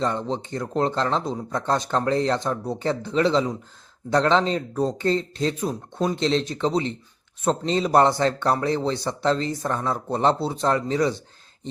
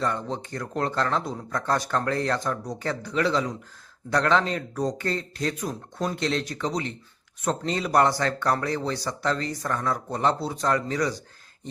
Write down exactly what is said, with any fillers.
व किरकोळ कारणातून प्रकाश कांबळे याचा डोक्यात दगड घालून दगडाने डोके ठेचून खून केल्याची कबुली स्वप्नील बाळासाहेब कांबळे वय सत्तावीस राहणार कोल्हापूर चाळ मिरज